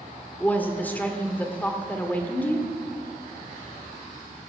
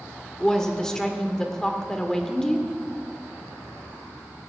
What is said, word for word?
Was it the striking of the clock that awakened you?